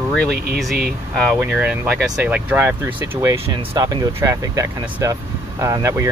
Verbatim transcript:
really easy uh, when you're in, like I say, like drive-through situations, stop and go traffic, that kind of stuff. Um, that way you're